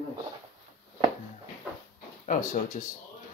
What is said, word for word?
Nice. Oh, so it just